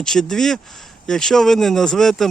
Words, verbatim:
чи дві, якщо ви не назвете